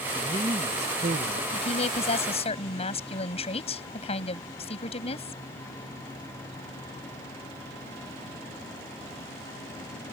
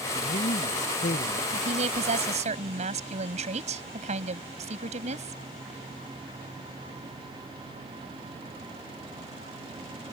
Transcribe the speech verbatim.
He may possess a certain masculine trait, a kind of secretiveness.